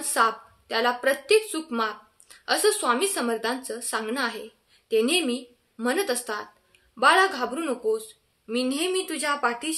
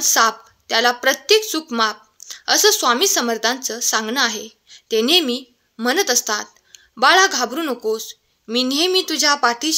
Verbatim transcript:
Shop त्याला प्रत्येक चूक माप असं स्वामी समर्थांचं सांगणं आहे. ते नेहमी म्हणत असतात, बाळा घाबरू नकोस, मी नेहमी तुझ्या पाठीशी